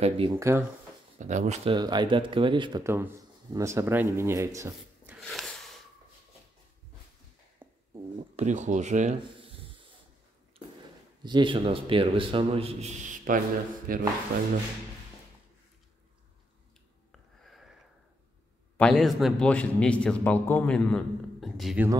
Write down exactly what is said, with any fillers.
кабинка, потому что айдат говоришь, потом на собрании меняется. Прихожая. Здесь у нас первый санузел, спальня, первая спальня. Полезная площадь вместе с балконами девяносто